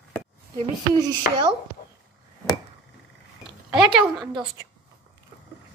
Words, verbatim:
J'ai mis du gel. Elle a un dost.